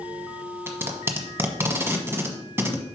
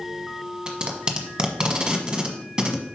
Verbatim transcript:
(no speech)